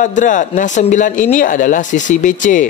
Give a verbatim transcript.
Kuadrat nah sembilan ini adalah sisi B C.